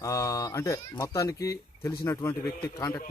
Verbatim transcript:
అంటే మొత్తానికి తెలిసినటువంటి వ్యక్తి కాంటాక్ట్